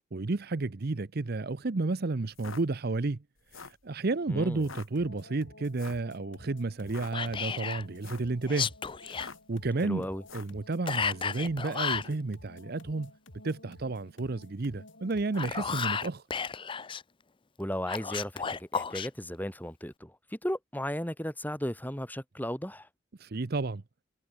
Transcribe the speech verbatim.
ويضيف حاجة جديدة كده أو خدمة مثلًا مش موجودة حواليه. أحيانًا برضه إمم، تطوير بسيط كده أو خدمة سريعة ده طبعًا Buonasera, بيلفت الانتباه. studia. حلو وكمان أوي. المتابعة مع Frase الزباين بقى provar. وفهم تعليقاتهم بتفتح طبعًا فرص جديدة بدل يعني ما يحس إنه Arrojar متأخر. perlas ولو a عايز los يعرف احتاج puercos. احتياجات الزباين في منطقته، في طرق معينة كده تساعده يفهمها بشكل أوضح؟ في طبعًا